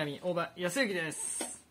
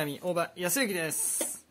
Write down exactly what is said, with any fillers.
オーバー安幸です。